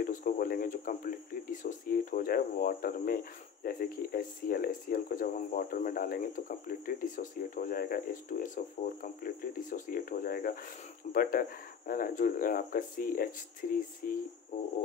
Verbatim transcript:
फिर उसको बोलेंगे जो कम्प्लीटली डिसोसिएट हो जाए वाटर में, जैसे कि H C L. H C L को जब हम वाटर में डालेंगे तो कम्प्लीटली डिसोसिएट हो जाएगा। H two S O four completely dissociate हो जाएगा। बट जो आपका सी एच थ्री सी ओ ओ